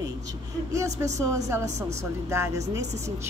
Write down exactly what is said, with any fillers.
E as pessoas, elas são solidárias nesse sentido.